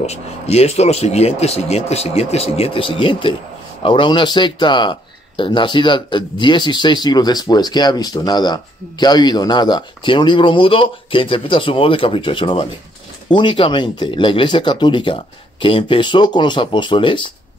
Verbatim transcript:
Y esto lo siguiente, siguiente, siguiente, siguiente, siguiente. Ahora una secta nacida dieciséis siglos después, ¿qué ha visto? Nada. ¿Qué ha vivido? Nada. Tiene un libro mudo que interpreta a su modo de capricho. Eso no vale. Únicamente la Iglesia Católica, que empezó con los apóstoles,